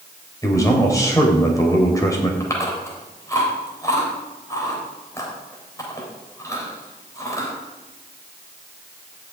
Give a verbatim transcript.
He was almost certain that the little dressmaker